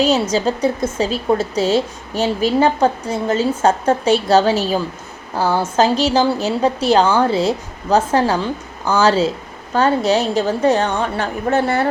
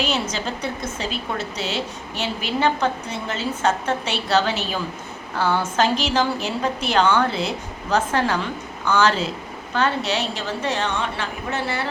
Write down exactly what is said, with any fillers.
என் ஜெபத்திற்கு செவி கொடுத்து என் விண்ணப்பங்களின் சத்தத்தை கவனியும். சங்கீதம் எண்பத்தி ஆறு வசனம் ஆறு. பாருங்கள், இங்கே வந்து நான் இவ்வளோ நேரம்